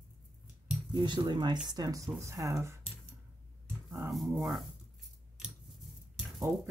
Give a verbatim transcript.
Usually my stencils have uh, more open